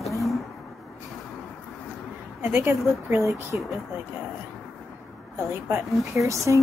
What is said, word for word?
thing. I think it'd look really cute with like a belly button piercing.